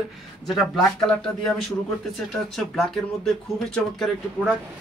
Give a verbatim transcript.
যেটা ব্ল্যাক কালারটা দিয়ে আমি শুরু করতেছি, এটা হচ্ছে ব্ল্যাকের মধ্যে খুবই চমৎকার একটি প্রোডাক্ট।